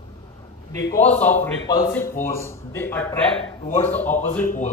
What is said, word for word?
Because of repulsive force, they attract towards the opposite pole.